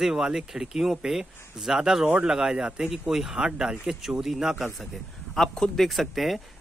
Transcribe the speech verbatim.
वाले खिड़कियों पे ज्यादा रॉड लगाए जाते हैं कि कोई हाथ डाल के चोरी ना कर सके। आप खुद देख सकते हैं